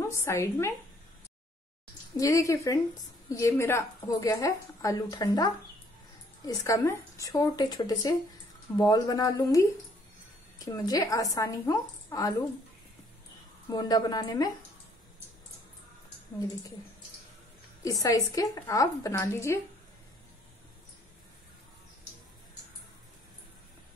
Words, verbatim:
Side में। ये देखिए फ्रेंड्स, ये मेरा हो गया है आलू ठंडा। इसका मैं छोटे छोटे से बॉल बना लूंगी कि मुझे आसानी हो आलू बोंडा बनाने में। ये देखिए, इस साइज के आप बना लीजिए।